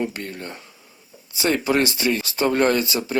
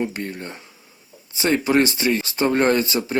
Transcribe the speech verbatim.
автомобіля. Цей пристрій вставляється прямо